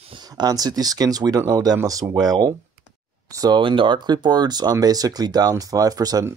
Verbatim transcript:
And city skins, we don't know them as well. So in the arc reports, I'm basically down five percent